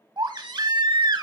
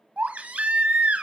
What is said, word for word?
(no speech)